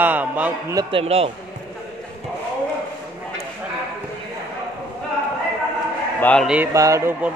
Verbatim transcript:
à mang lấp thêm đâu bà đi bà đâu con